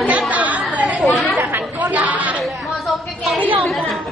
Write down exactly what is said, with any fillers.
จะหันก้นมอทรงแก่ๆที่ลง